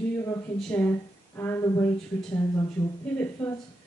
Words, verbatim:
to your rocking chair and the weight returns onto your pivot foot